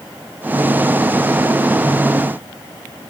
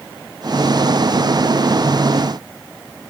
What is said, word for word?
(no speech)